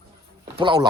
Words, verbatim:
พวกเราเหรอ